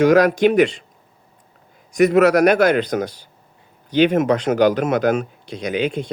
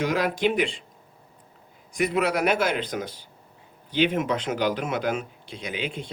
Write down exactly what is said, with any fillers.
Çığıran kimdir? Siz burada ne gayrırsınız? Yevhen başını kaldırmadan kekeleye kekeleye